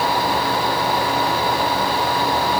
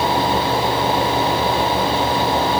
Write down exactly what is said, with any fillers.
(no speech)